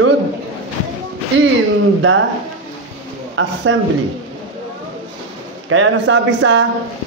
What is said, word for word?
in the assembly. Kaya nasabi sa